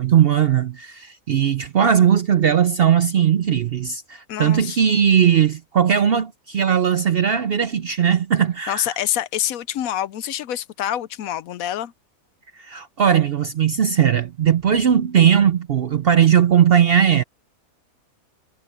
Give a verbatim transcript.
muito humana. E, tipo, as músicas dela são, assim, incríveis. Tanto Nossa. que qualquer uma que ela lança vira, vira hit, né? Nossa, essa, esse último álbum, você chegou a escutar o último álbum dela? Olha, amiga, vou ser bem sincera. Depois de um tempo, eu parei de acompanhar ela.